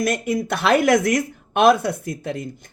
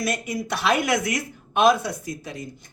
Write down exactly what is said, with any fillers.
में इंतहाई लजीज और सस्ती तरीन।